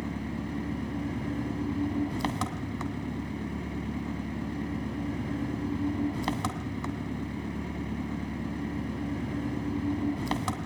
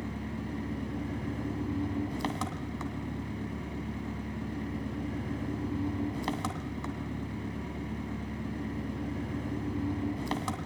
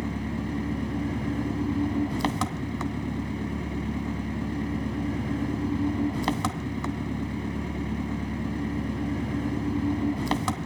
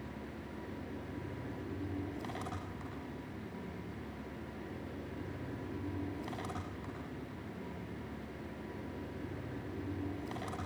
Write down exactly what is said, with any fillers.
(no speech)